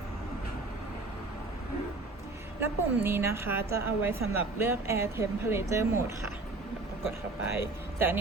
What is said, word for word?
และปุ่มนี้นะคะจะเอาไว้สำหรับเลือก Air Temperature Mode ค่ะกดเข้าไปแต่